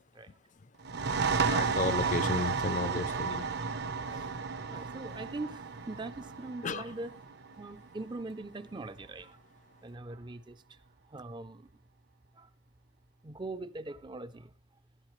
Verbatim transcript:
Right. Our locations and all those things. So I think that is from by the um, improvement in technology, right? Whenever we just um, go with the technology,